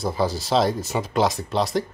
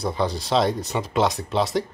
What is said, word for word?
that has a side. It's not plastic plastic.